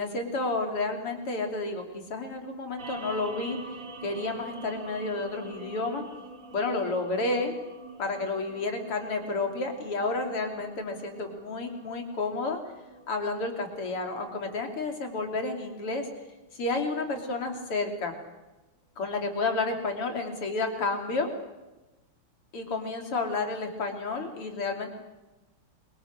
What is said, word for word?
Me siento realmente, ya te digo, quizás en algún momento no lo vi, quería más estar en medio de otros idiomas. Bueno, lo logré para que lo viviera en carne propia y ahora realmente me siento muy, muy cómoda hablando el castellano. Aunque me tenga que desenvolver en inglés, si hay una persona cerca con la que pueda hablar español, enseguida cambio y comienzo a hablar el español y realmente